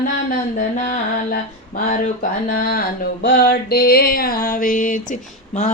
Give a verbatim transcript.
નંદનાલા મારો કાનાનો બર્થડે આવે છે.